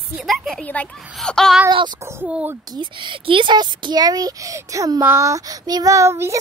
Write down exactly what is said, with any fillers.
see, look at you like, oh, those cool geese. Geese are scary to Mom. We will, we just